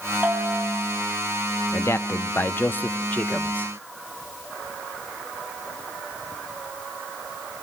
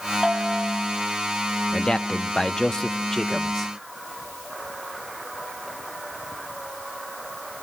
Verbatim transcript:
Adapted by Joseph Jacobs.